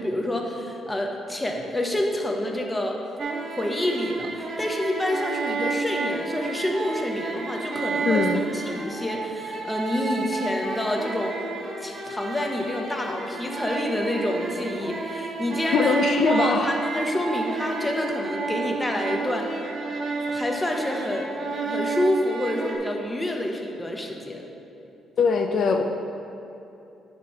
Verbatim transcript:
比如说呃浅呃深层的这个回忆里了。但是，一般像是一个睡眠，算是深度睡眠的话，就可能会引起一些、嗯、呃你以前的这种藏在你这种大脑皮层里的那种记忆。你既然能知道它，那就说明它真的可能给你带来一段还算是很很舒服或者说比较愉悦的是一段时间。对对。